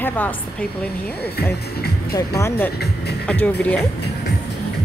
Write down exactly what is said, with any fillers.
I have asked the people in here if they don't mind that I do a video.